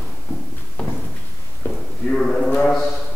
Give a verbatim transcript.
Do you remember us?